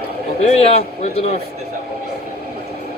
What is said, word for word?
Okay, yeah, good enough.